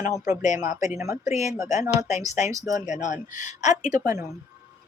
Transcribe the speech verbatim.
akong problema, pwede na mag-print, mag-ano, times times doon, gano'n. At ito pa 'no